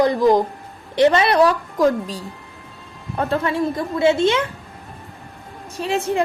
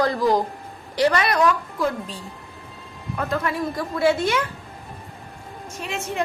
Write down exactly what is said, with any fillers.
বলবো এবার অক করবি, অতখানি মুখে পুড়ে দিয়ে ছিঁড়ে ছিঁড়ে